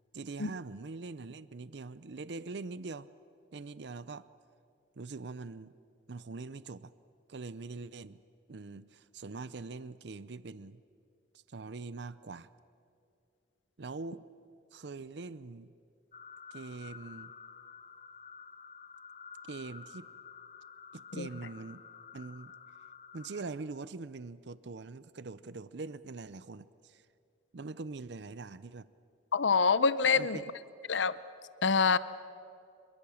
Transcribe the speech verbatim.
จี ที เอ ห้าผมไม่ได้เล่นนะเล่นไปนิดเดียว Red Dead ก็เล่นนิดเดียวเล่นนิดเดียวแล้วก็รู้สึกว่ามันมันคงเล่นไม่จบอ่ะก็เลยไม่ได้เล่นอืมส่วนมากจะเล่นเกมที่เป็นสตอรี่มากกว่าแล้วเคยเล่นเกมเกมที่อีกเกมหนึ่งมันมันมันชื่ออะไรไม่รู้ว่าที่มันเป็นตัวตัวแล้วมันก็กระโดดกระโดดเล่นกันหลายหลายคนอ่ะแล้วมันก็มีหลายๆด่านที่แบบอ๋อเพิ่งเล่นมันเป็นที่แล้วอ่า